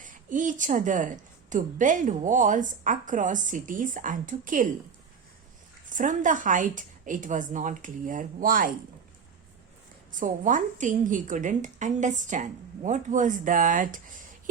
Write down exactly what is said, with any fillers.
each other to build walls across cities and to kill. From the height, it was not clear why. So one thing he couldn't understand. What was that?